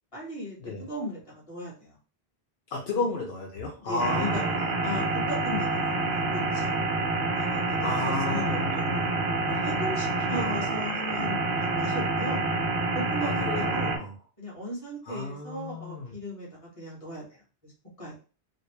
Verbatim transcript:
빨리 이렇게 네. 뜨거운 물에다가 넣어야 돼요. 아 뜨거운 물에 넣어야 돼요? 네. 그러니까 아 국 같은 데는 그냥 곧장 아 이렇게 넣을 수 있어서 넣어도 해동시켜서 하면 그런 맛이 없고요. 볶음밥 아 할 때도 그래요? 그냥 언 상태에서 어 아. 기름에다가 그냥 넣어야 돼요. 그래서 볶아야